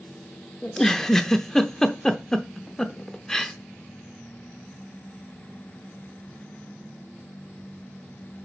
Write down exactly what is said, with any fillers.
(no speech)